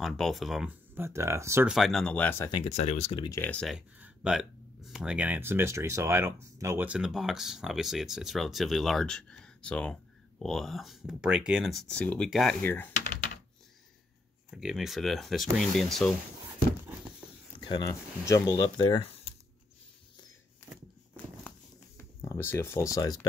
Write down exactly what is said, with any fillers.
on both of them. But uh, certified nonetheless. I think it said it was going to be J S A. But again, it's a mystery, so I don't know what's in the box. Obviously, it's it's relatively large. So we'll, uh, we'll break in and see what we got here. Forgive me for the, the screen being so kind of jumbled up there. Obviously a full-size